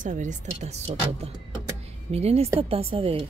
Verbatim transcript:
A ver esta tazotota. Miren esta taza de